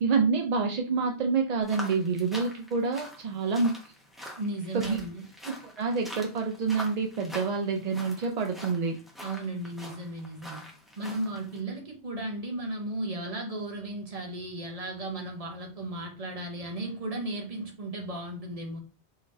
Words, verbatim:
ఇవన్నీ భాషకి మాత్రమే కాదండి. విలువలకి కూడా చాలా ముఖ్యం. ఒక నిజమే. విలువలకి పునాది ఎక్కడ పడుతుందండి? పెద్దవాళ్ళ దగ్గర నుంచే పడుతుంది. అవునండి. నిజమే. నిజమే. మనం వాళ్ళ పిల్లలకి కూడా అండి మనము ఎలా గౌరవించాలి, ఎలాగా మనం వాళ్ళతో మాట్లాడాలి అనేవి కూడా నేర్పించుకుంటే బావుంటుందేమో.